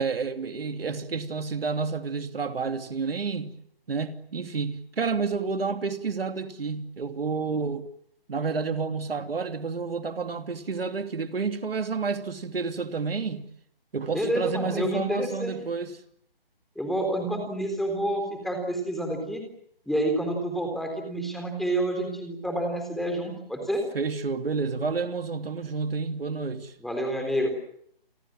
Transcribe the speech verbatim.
é, essa questão assim da nossa vida de trabalho, assim, eu nem, né? Enfim, cara, mas eu vou dar uma pesquisada aqui. Eu vou, na verdade, eu vou almoçar agora e depois eu vou voltar para dar uma pesquisada aqui. Depois a gente conversa mais. Se tu se interessou também, eu posso Beleza, trazer mais eu me informação interessei. depois. Eu vou, enquanto nisso, eu vou ficar pesquisando aqui. E aí, quando tu voltar aqui, tu me chama que aí a gente trabalha nessa ideia junto. Pode ser? Fechou, beleza. Valeu, irmãozão. Tamo junto, hein? Boa noite. Valeu, meu amigo.